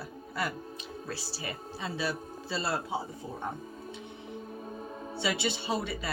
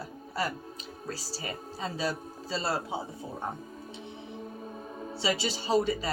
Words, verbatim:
um, wrist here and the, the lower part of the forearm. So just hold it there.